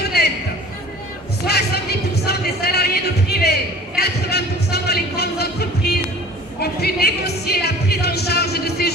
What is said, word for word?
soixante-dix pour cent des salariés de privé, quatre-vingts pour cent dans les grandes entreprises ont pu négocier la prise en charge de ces